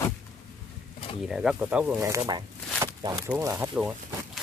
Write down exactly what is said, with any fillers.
gì là rất là tốt luôn nha các bạn, trồng xuống là hết luôn á.